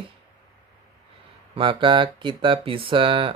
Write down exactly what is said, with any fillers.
maka kita bisa